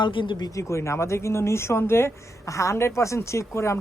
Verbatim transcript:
মাল কিন্তু বিক্রি করি না, আমাদের কিন্তু নিঃসন্দেহে হান্ড্রেড পার্সেন্ট চেক করে